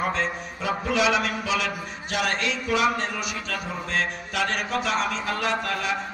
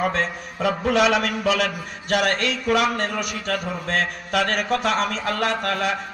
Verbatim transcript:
হবে। রব্বুল আলামিন বলেন যারা এই কোরআনের রশিটা ধরবে তাদের কথা আমি আল্লাহ তাআলা